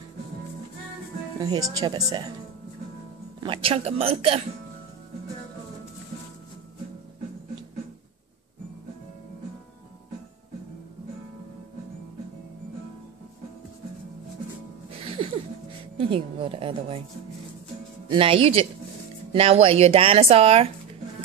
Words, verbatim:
Oh, here's Chubasa. My Chunkamunka. You can go the other way. Now you just, now what? You a dinosaur?